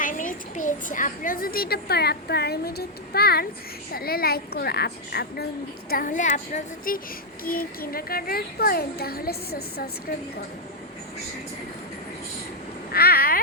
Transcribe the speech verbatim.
পাঁচ মিনিট পেয়েছি। আপনারা যদি এটা পাঁচ মিনিট পান তাহলে লাইক করুন। আপনার তাহলে আপনারা যদি কিন্ডারগার্টেন পড়েন তাহলে সাবস্ক্রাইব করুন। আর